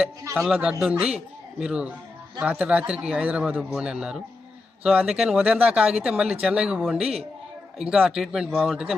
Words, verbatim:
తనలో గడ్డు ఉంది, మీరు రాత్రి రాత్రికి హైదరాబాద్ పోండి అన్నారు. సో అందుకని ఉదయం దాకా ఆగితే మళ్ళీ చెన్నైకి పోండి, ఇంకా ట్రీట్మెంట్ బాగుంటుంది.